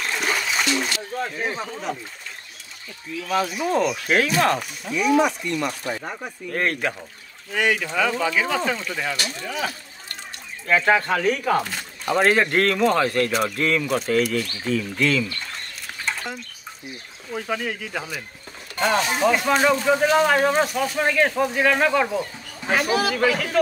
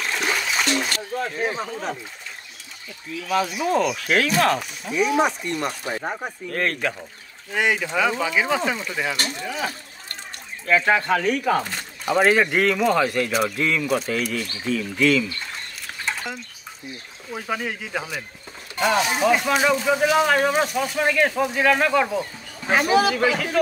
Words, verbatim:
কি মাছ গো সেই মাছ এই মাছ কি মাছ পায় এই দেখো এই দেখো বাগের মাছের মতো দেখা যাচ্ছে এটা খালি কাম আবার এই যে ডিমও হয়েছে এই দেখো ডিম কত এই যে ডিম ডিম ওই পানি এই যে ঢালেন হ্যাঁ সসপ্যানটা উঠে দিলাম আজ আমরা সসপ্যানে গিয়ে সবজি রান্না করবো সবজি বেশি তো